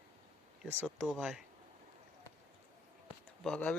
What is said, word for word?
हे सत्तो भाई बघा